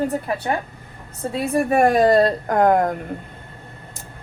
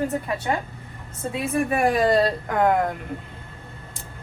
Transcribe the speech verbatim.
of ketchup. So these are the um,